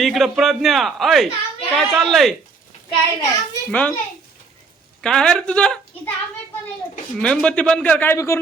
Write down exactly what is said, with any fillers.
इकडं प्रज्ञा. ऐ काय चाललंय? काय नाही. मग काय आहे रे तुझं? मेणबत्ती बंद कर, काय बी करू